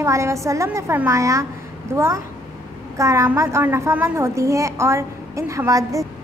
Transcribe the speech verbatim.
वसल्लम ने फरमाया, दुआ कारआमद और नफ़ामंद होती है और इन हवादिस